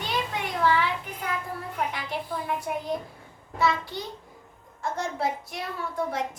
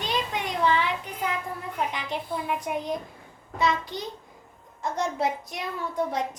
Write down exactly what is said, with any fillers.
परिवार के साथ हमें पटाखे फोड़ना चाहिए ताकि अगर बच्चे हों तो बच्चे